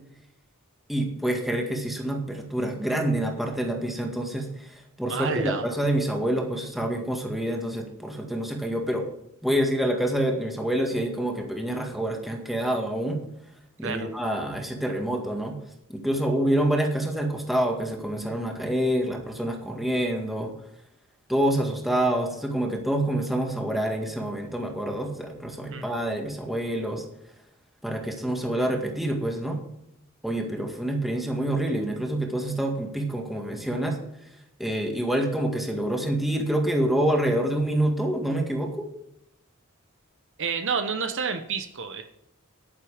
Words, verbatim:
Y puedes creer que se hizo una apertura grande en la parte de la pista. Entonces, por suerte, la ¡Hala! casa de mis abuelos pues estaba bien construida. Entonces, por suerte no se cayó. Pero puedes ir a la casa de, de mis abuelos y hay como que pequeñas rajaduras que han quedado aún debido Claro. a ese terremoto, ¿no? Incluso hubieron varias casas al costado que se comenzaron a caer, las personas corriendo, todos asustados. Entonces, como que todos comenzamos a orar en ese momento, me acuerdo. O sea, incluso mi Mm. padre, mis abuelos, para que esto no se vuelva a repetir, pues, ¿no? Oye, pero fue una experiencia muy horrible, incluso que tú has estado en Pisco, como mencionas, eh, igual como que se logró sentir, creo que duró alrededor de un minuto, ¿no me equivoco? Eh, no, no, no estaba en Pisco. eh.